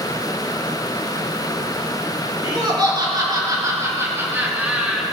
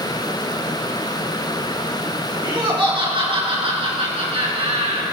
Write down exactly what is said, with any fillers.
(no speech)